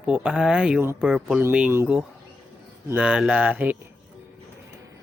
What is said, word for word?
po ay yung purple mango na lahi.